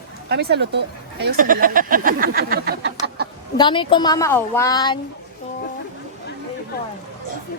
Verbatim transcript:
Kami sa luto. Kayo sa hilaw. Dami ko mama, oh. One, two, three, four.